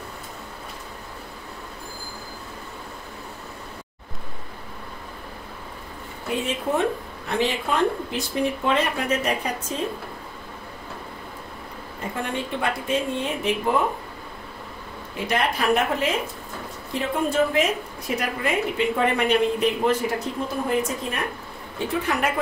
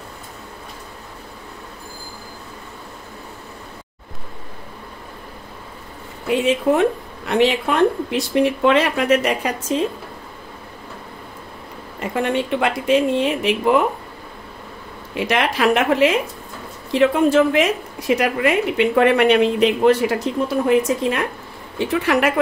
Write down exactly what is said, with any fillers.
এই দেখুন আমি এখন বিশ মিনিট পরে আপনাদের দেখাচ্ছি। এখন আমি একটু বাটিতে নিয়ে দেখব এটা ঠান্ডা হলে কিরকম জমবে সেটার উপরে ডিপেন্ড করে, মানে আমি দেখব সেটা ঠিক মতন হয়েছে কিনা। একটু ঠান্ডা